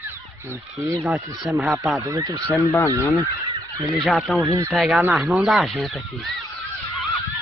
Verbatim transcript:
Aqui nós trouxemos rapadura, trouxemos banana. Eles já estão vindo pegar nas mãos da gente aqui.